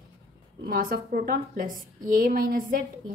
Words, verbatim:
mass of proton plus A minus Z